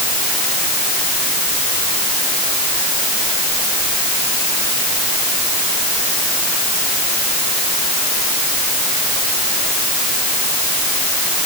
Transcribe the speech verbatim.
(no speech)